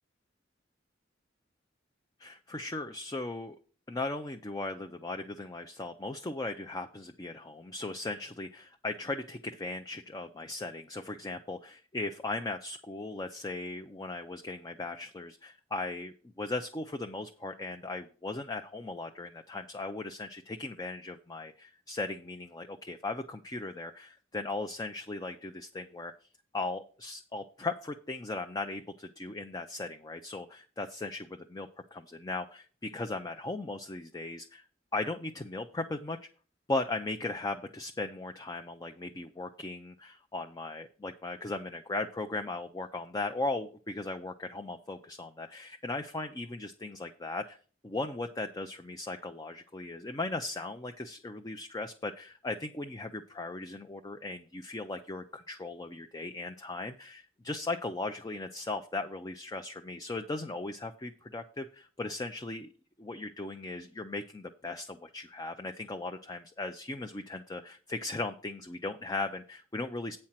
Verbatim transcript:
For sure. So not only do I live the bodybuilding lifestyle, most of what I do happens to be at home. So essentially, I try to take advantage of my setting. So for example, if I'm at school, let's say when I was getting my bachelor's, I was at school for the most part and I wasn't at home a lot during that time. So I would essentially take advantage of my setting, meaning like, okay, if I have a computer there, then I'll essentially like do this thing where I'll s- I'll prep for things that I'm not able to do in that setting, right? So that's essentially where the meal prep comes in. Now, because I'm at home most of these days, I don't need to meal prep as much, but I make it a habit to spend more time on like maybe working on my like my because I'm in a grad program, I'll work on that, or I'll because I work at home, I'll focus on that. And I find even just things like that. One, what that does for me psychologically is it might not sound like a, s- a relief stress, but I think when you have your priorities in order and you feel like you're in control of your day and time, just psychologically in itself, that relieves stress for me. So it doesn't always have to be productive, but essentially what you're doing is you're making the best of what you have. And I think a lot of times as humans, we tend to fixate on things we don't have and we don't really